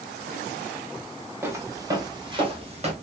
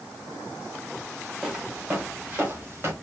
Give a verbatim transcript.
(no speech)